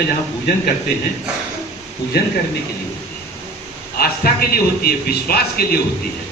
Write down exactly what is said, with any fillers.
जहाँ पूजन करते हैं, पूजन करने के लिए होती है, आस्था के लिए होती है, विश्वास के लिए होती है।